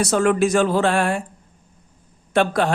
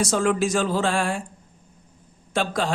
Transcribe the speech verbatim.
solid dissolve हो रहा है तब कहा